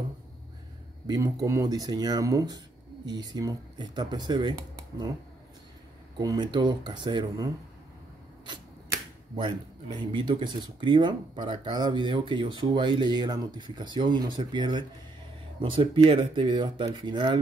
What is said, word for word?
vimos cómo diseñamos y hicimos esta P C B, ¿no? Con métodos caseros, ¿no? Bueno, les invito a que se suscriban para cada video que yo suba ahí le llegue la notificación y no se pierde, no se pierda este video hasta el final.